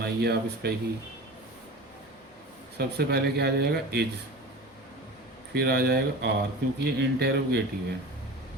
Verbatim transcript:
आइए आप इसका ही सबसे पहले क्या आ जाएगा, एज, फिर आ जाएगा आर, क्योंकि ये इंटेरोगेटिव है।